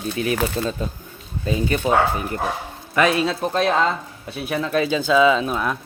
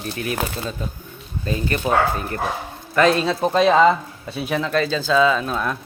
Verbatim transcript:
Dideliver ko na to. Thank you po. Thank you po. Tay, ingat po kayo ah. Pasensya na kayo dyan sa ano ah.